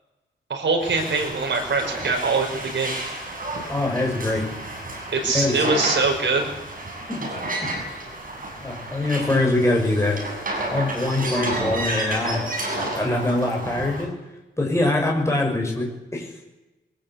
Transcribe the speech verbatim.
a whole campaign with all my friends. We got all into the game. Oh, that was great. It's was it was so good. You know, friends, we got to do that. I'm one twenty-four and I, I'm not gonna lie, I pirated it, but yeah, I, I'm proud of this.